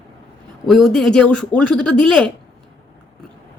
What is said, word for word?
ওই ওদিন যে ওল সুতোটা দিলে